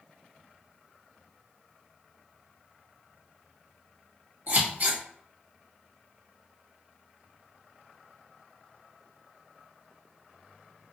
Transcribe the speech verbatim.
(no speech)